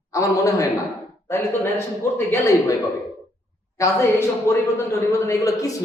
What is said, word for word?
আমার মনে হয় না। তাইলে তো ন্যারেশন করতে গেলেই ভয় পাবে। কাজে এইসব পরিবর্তন পরিবর্তন এগুলো কিছু